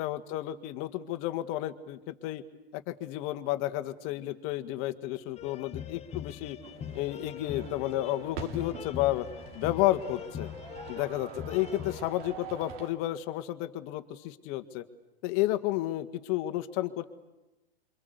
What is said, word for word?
হচ্ছে হলো কি নতুন প্রজন্ম তো অনেক ক্ষেত্রেই একাকী জীবন বা দেখা যাচ্ছে ইলেকট্রনিক ডিভাইস থেকে শুরু করে অন্যদিকে একটু বেশি এ এগিয়ে তার মানে অগ্রগতি হচ্ছে বা ব্যবহার করছে দেখা যাচ্ছে। তো এই ক্ষেত্রে সামাজিকতা বা পরিবারের সবার সাথে একটা দূরত্ব সৃষ্টি হচ্ছে। তো এরকম উম কিছু অনুষ্ঠান করে